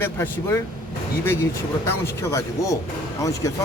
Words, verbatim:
이백팔십을 이백이십으로 다운시켜가지고 다운시켜서